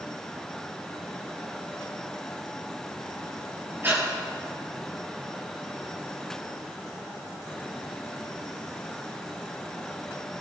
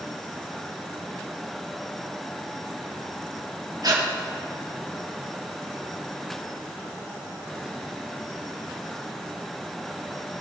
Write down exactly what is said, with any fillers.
(no speech)